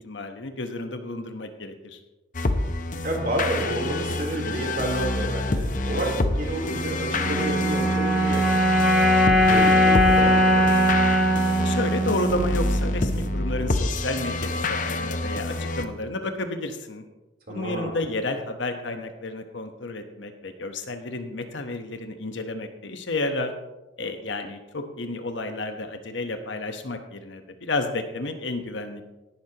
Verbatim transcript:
ihtimalini göz önünde bulundurmak gerekir. Ya bazen olumsuz sebebi değil, ben de olmadım. Olay çok yeni olunca şöyle doğrulama yoksa resmi kurumların sosyal medya hesaplarına veya açıklamalarına bakabilirsin. Bunun yanında Tamam. yerel haber kaynaklarını kontrol etmek ve görsellerin meta verilerini incelemek de işe yarar. E, yani çok yeni olaylarda aceleyle paylaşmak yerine de biraz beklemek en güvenli.